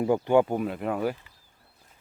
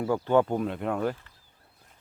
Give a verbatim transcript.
ดอกทั่วพุ่มเลยพี่น้องเอ้ย